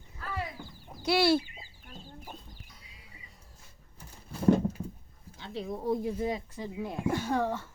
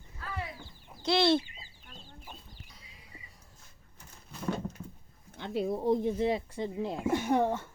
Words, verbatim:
কি আরে ওই যে এক সাইড নে